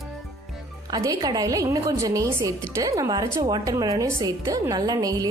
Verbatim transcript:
அதே கடாயில் இன்னும் கொஞ்சம் நெய் சேர்த்துட்டு நம்ம அரைச்ச வாட்டர் மெலனையும் சேர்த்து நல்லா நெய்லேயே